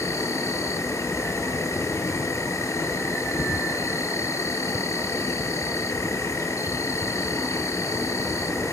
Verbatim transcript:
(no speech)